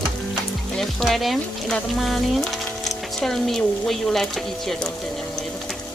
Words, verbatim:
When you fry them in the morning, tell me what you like to eat your dumpling with.